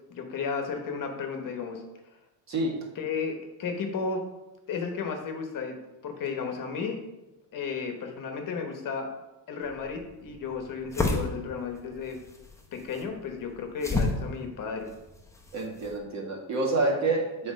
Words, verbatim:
yo quería hacerte una pregunta, digamos. Sí, ¿Qué, qué equipo es el que más te gusta? Porque, digamos, a mí, eh, personalmente me gusta el Real Madrid y yo soy un seguidor del Real Madrid desde pequeño, pues yo creo que gracias a mi padre. entiendo, entiendo. Y vos sabes que yo